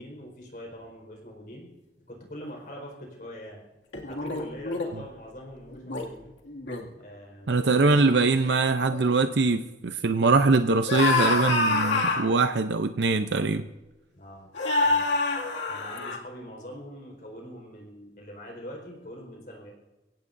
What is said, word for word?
وفي شويه طبعا مبقاش موجودين، كنت كل مرحله بفقد شويه يعني معظمهم مش موجودين. انا تقريبا اللي باقيين معايا لحد دلوقتي في المراحل الدراسيه تقريبا واحد او اتنين تقريبا. اه انا عندي صحابي معظمهم مكونهم من اللي معايا دلوقتي مكونهم من ثانوي.